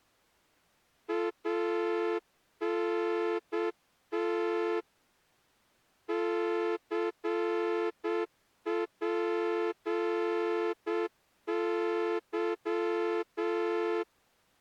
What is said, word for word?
(no speech)